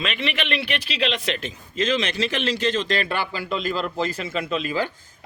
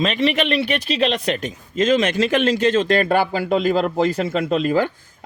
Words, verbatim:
Mechanical linkage की गलत setting. ये जो मैकेनिकल लिंकेज होते हैं, ड्राफ्ट कंट्रोल लीवर और पोजीशन कंट्रोल लीवर,